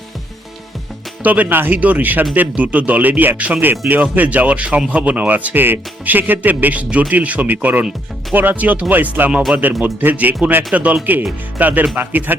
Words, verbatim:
তবে নাহিদ ও রিশাদদের দুটো দলেরই একসঙ্গে প্লে অফে যাওয়ার সম্ভাবনাও আছে। সেক্ষেত্রে বেশ জটিল সমীকরণ। করাচি অথবা ইসলামাবাদের মধ্যে যে কোনো একটা দলকে তাদের বাকি থাকা